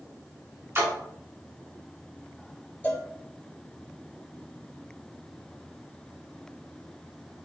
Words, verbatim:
(no speech)